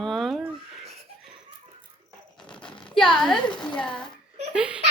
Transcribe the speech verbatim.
Ya öf ya.